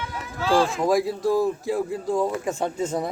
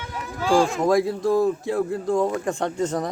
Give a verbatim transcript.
তো সবাই কিন্তু কেউ কিন্তু অপেক্ষা ছাড়তেছে না।